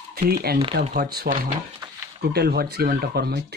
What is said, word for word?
three enter watts per hour. Total watts given to per month